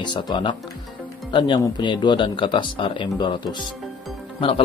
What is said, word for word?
satu anak dan yang mempunyai dua dan ke atas R M dua ratus. Manakala